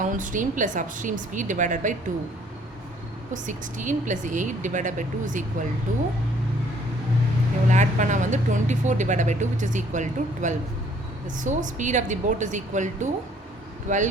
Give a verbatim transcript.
downstream plus upstream speed divided by two. So sixteen plus eight divided by two is equal to, you will add panna vandu twenty-four divided by two, which is equal to twelve. So speed of the boat is equal to twelve